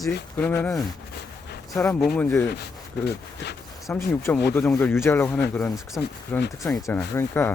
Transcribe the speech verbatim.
그러면은 사람 몸은 이제 그 삼십육 점 오 도 정도를 유지하려고 하는 그런 특성, 그런 특성이 있잖아. 그러니까